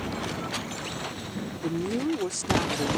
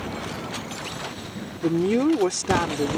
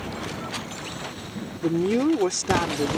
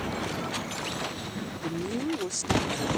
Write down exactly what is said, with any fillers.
The mule was standing